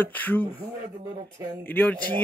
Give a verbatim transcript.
Truth. Who had the little tin? You know,